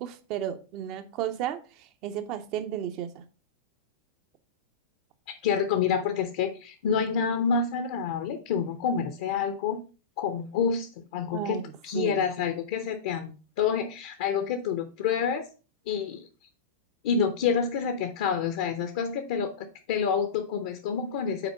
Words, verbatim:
Uf, pero una cosa, ese pastel deliciosa. Qué rico, mira, porque es que no hay nada más agradable que uno comerse algo con gusto, algo que Ay, tú sí. quieras, algo que se te antoje, algo que tú lo pruebes y, y no quieras que se te acabe. O sea, esas cosas que te lo, te lo autocomes como con ese